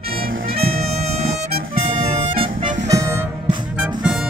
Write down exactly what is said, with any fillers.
(no speech)